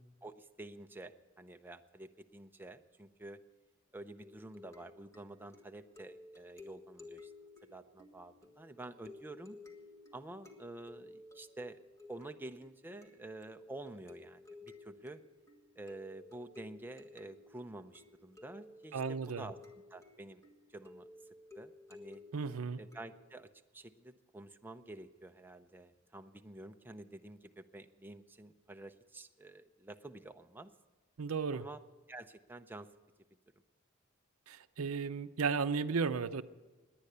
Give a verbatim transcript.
O isteyince, hani, veya talep edince çünkü öyle bir durum da var. Uygulamadan talep de, eee, yollanılıyor, işte, hatırlatma babında. Hani, ben ödüyorum ama, ııı, işte, ona gelince, eee, olmuyor yani. Bir türlü, eee, bu denge, eee, kurulmamış durumda ki, işte, bu da Anladım. aslında benim canımı sıktı. Hani, Hı hı. eee, belki de açık bir şekilde konuşmam gerekiyor herhâlde. Tam bilmiyorum ki, hani, dediğim gibi be benim için para hiç, eee, lafı bile olmaz Doğru. ama gerçekten can sıkıcı bir durum. Emm, yani, anlayabiliyorum, evet.